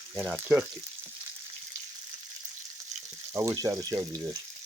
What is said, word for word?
and I took it. I wish I'd have showed you this.